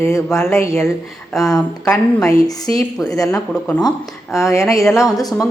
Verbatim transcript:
வளையல், கண்மை, சீப்பு இதெல்லாம் கொடுக்கணும். ஏன்னா இதெல்லாம் வந்து சுமங்க